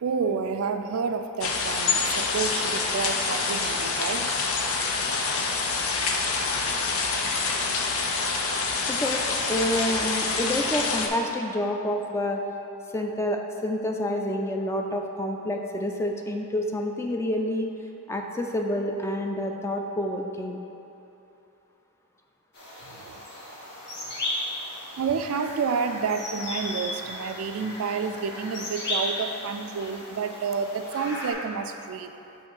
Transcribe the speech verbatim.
Oh, I have heard of that one. It's supposed to be quite fascinating, right? It is, um, it is a fantastic job of uh, synth- synthesizing a lot of complex research into something really accessible and uh, thought provoking. I will have to add that to my list. My reading pile is getting a bit out of control, but uh, that sounds like a must read.